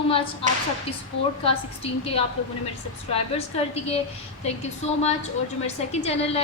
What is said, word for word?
Much आप सबकी support का। सिक्सटीन के आप लोगों ने मेरे सब्सक्राइबर्स कर दिए, थैंक यू सो मच। और जो मेरे सेकंड चैनल है